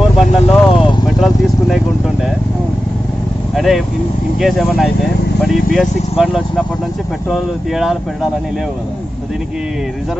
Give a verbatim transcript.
Four బండ్లలో petrol తీసుకునే ఉంటుండే, అంటే ఇన్ కేస్ ఏమన్నా అయితే. బట్ ఈ బిఎస్ సిక్స్ బండ్లు వచ్చినప్పటి నుంచి పెట్రోల్ తీయడాలు పెట్టడాలని లేవు కదా. సో దీనికి రిజర్వ్